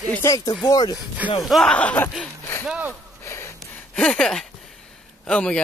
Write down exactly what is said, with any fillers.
Yes. We take the board. No. Ah! No. Oh my God.